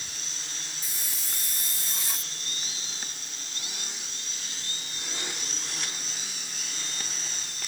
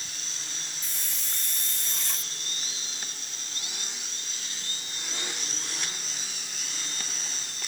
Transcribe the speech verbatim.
(no speech)